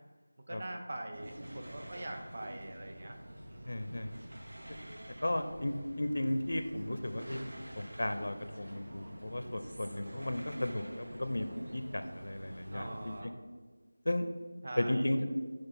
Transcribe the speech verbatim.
มันก็น่าไปคนก็ก็อยากไปอะไรเงี้ยอืมใช่ๆแต่ก็จริงจริงๆที่ผมรู้สึกว่าที่สงกรานต์ลอยกระทงมันเพราะว่าส่วนส่วนหนึ่งเพราะมันก็สนุกแล้วมันก็มีที่จัดอะไรหลายๆอย่างจริงๆซึ่งแต่จริงๆ